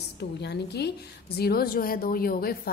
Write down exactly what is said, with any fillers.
to, यानी कि zero जो है दो, ये हो गए